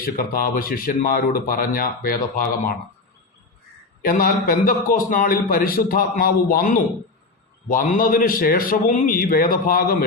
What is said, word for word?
യേശു കർത്താവ് ശിഷ്യന്മാരോട് പറഞ്ഞ വേദഭാഗമാണ്. എന്നാൽ പെന്തക്കോസ്ത് നാളിൽ പരിശുദ്ധാത്മാവ് വന്നു വന്നതിന് ശേഷവും ഈ വേദഭാഗം